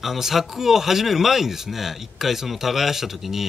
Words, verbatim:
あの作を始める前にですね、一回その耕した時に